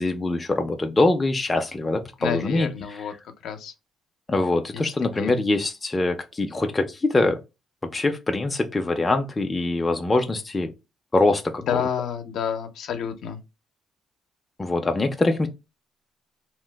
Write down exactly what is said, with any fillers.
здесь буду еще работать долго и счастливо, да, предположим. И Наверно, вот как раз вот, и то, есть что, например, такие. есть, э, какие хоть какие-то вообще, в принципе, варианты и возможности роста какого-то. Да, да, абсолютно. Вот, а в некоторых ме